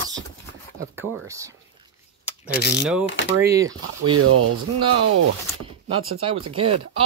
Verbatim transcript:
Whoops. Of course. There's no free Hot Wheels. No! Not since I was a kid. Oh.